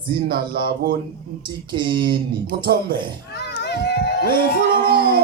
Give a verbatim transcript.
Zina labo Ntikeni. Mutombe.